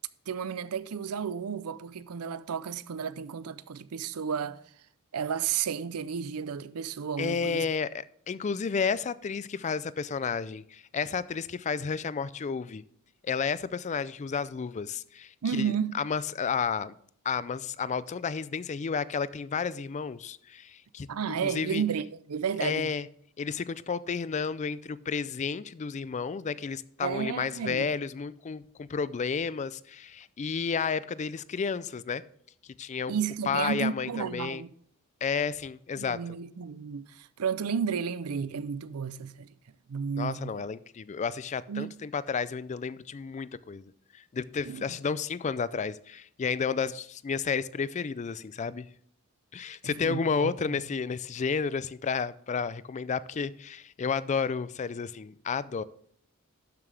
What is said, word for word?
Tem uma menina até que usa luva, porque quando ela toca, assim, quando ela tem contato com outra pessoa, ela sente a energia da outra pessoa, alguma coisa assim. É, inclusive, é essa atriz que faz essa personagem. Essa atriz que faz Rush a Morte Ouve. Ela é essa personagem que usa as luvas. Que a, Uhum. mas- a, a, mas- a Maldição da Residência Rio é aquela que tem vários irmãos. Que, Ah, é, inclusive, lembrei, é verdade. é, eles ficam, tipo, alternando entre o presente dos irmãos, né? Que eles estavam ali mais É, velhos, muito com, com problemas. E a época deles crianças, né? Que tinha o, o isso que é bem pai e a mãe também. atemporal. É, sim, exato. Pronto, lembrei, lembrei. É muito boa essa série, cara. Muito Nossa, não, boa. ela é incrível. Eu assisti há tanto tempo atrás, eu ainda lembro de muita coisa. Devo ter assistido há uns cinco anos atrás. E ainda é uma das minhas séries preferidas, assim, sabe? Você tem alguma outra nesse, nesse gênero, assim, pra, pra recomendar? Porque eu adoro séries assim. Adoro.